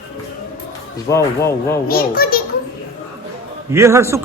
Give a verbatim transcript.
wow wow wow wow, ये हर्षु